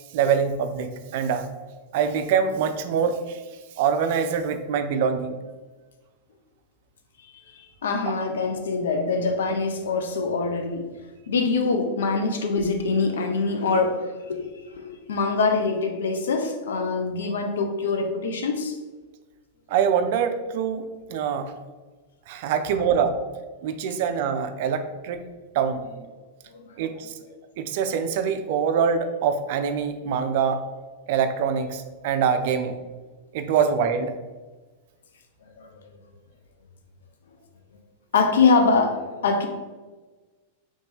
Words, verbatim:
level in public, and uh, I became much more organized with my belonging. Uh-huh, I can see that. The Japanese are so orderly. Did you manage to visit any anime or manga related places uh, given Tokyo reputations? I wandered through uh, Hakimura, which is an uh, electric town. It's it's a sensory overworld of anime, manga, electronics, and uh, gaming. It was wild. Akihaba, Aki,